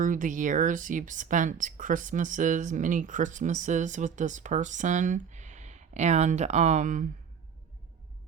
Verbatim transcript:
through the years you've spent Christmases, many Christmases with this person, and um